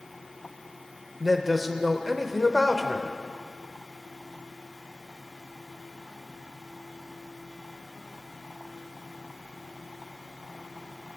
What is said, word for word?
Ned doesn't know anything about her.